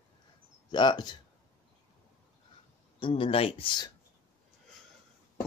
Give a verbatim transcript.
that and the lights.